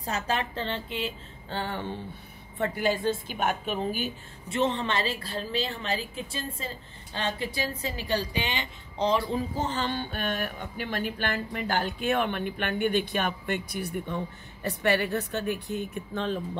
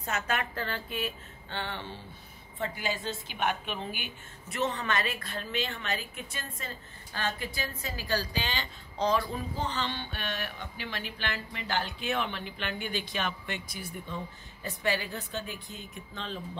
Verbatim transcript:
सात आठ तरह के फर्टिलाइजर्स की बात करूंगी जो हमारे घर में हमारी किचन से किचन से निकलते हैं और उनको हम आ, अपने मनी प्लांट में डाल के, और मनी प्लांट, ये देखिए आपको एक चीज़ दिखाऊं, एस्पेरेगस का देखिए कितना लंबा